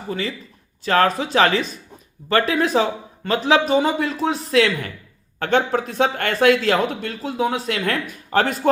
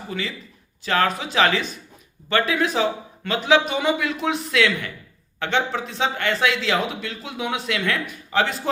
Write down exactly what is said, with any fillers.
गुणित चार सौ चालीस बटे में सौ, मतलब दोनों बिल्कुल सेम है। अगर प्रतिशत ऐसा ही दिया हो तो बिल्कुल दोनों सेम है। अब इसको